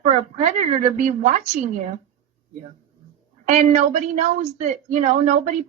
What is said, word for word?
for a predator to be watching you. Yeah. And nobody knows that, you know, nobody